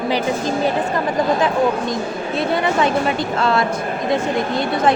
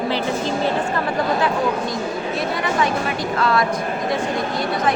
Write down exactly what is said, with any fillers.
मेटस, मीमेटस का मतलब होता है ओपनिंग। ये जो है ना जाइगोमेटिक आर्च, इधर से देखिए, ये जो